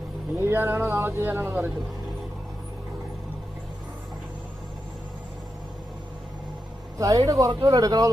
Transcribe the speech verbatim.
ഇനി ചെയ്യാനാണോ നാളെ ചെയ്യാനാണോ അറിയത്തില്ല. സൈഡ് കുറച്ചുകൂടെ എടുക്കണം.